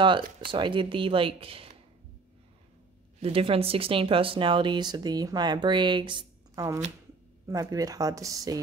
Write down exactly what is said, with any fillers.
Uh, so I did the, like, the different sixteen personalities of the Myers-Briggs. Um, might be a bit hard to see.